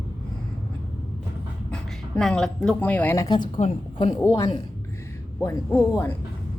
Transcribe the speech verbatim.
นั่งแล้วลุกไม่ไหวนะคะทุกคนคนอ้วนอ้วนอ้วน